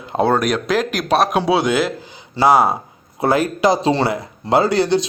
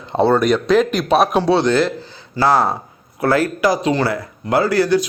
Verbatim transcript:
அவளுடைய பேட்டி பார்க்கும்போது நான் லைட்டாக தூங்கினேன். மறுபடியும் எந்திரிச்சு